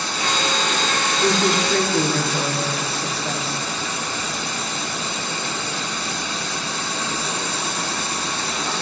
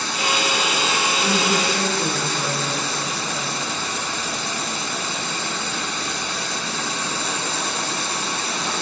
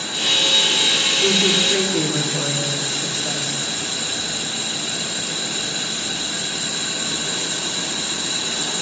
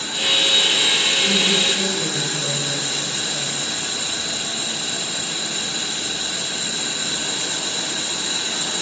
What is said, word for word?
eighty-three people joined the protest.